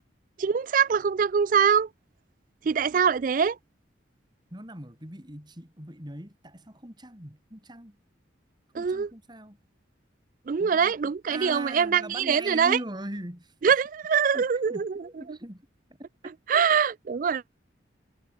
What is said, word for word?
Chính xác là không sao không sao. Thì tại sao lại thế? Nó nằm ở cái vị trí vị đấy, tại sao không chăng không chăng không chăng Ừ, không sao. đúng rồi đấy, đúng cái điều mà em À, đang là nghĩ ban đến rồi ngày đấy. rồi. Đúng rồi